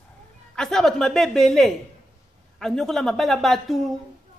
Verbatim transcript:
Asa batu mabebele. Anyokola mabala batu.